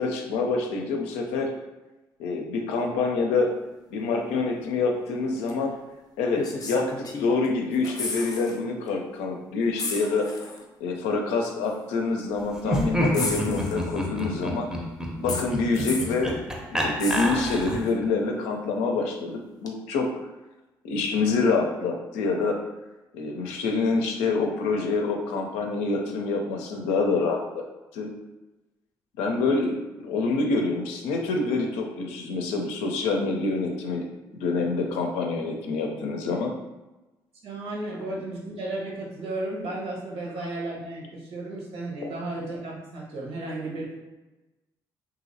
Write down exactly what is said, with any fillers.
çıkmaya başlayınca bu sefer e, bir kampanyada bir marka yönetimi yaptığımız zaman evet yaptık doğru gidiyor, işte veriler bunu kanıtlıyor işte, ya da e, farakaz attığınız zaman tahminleri koyduğunuz zaman bakın büyüyecek ve dediğimiz şeyleri verilerle kanıtlamaya başladık. Bu çok işimizi rahatlattı ya da e, müşterinin işte o projeye, o kampanyaya yatırım yapmasını daha da rahatlattı. Ben böyle olumlu görüyorum. Siz ne tür veri topluyorsunuz mesela bu sosyal medya yönetimi döneminde, kampanya yönetimi yaptığınız zaman? Şahane. Bu arada düşüncelerine katılıyorum. Ben de aslında benzer yerlerden yaklaşıyorum. İşte hani daha önceden atıyorum herhangi bir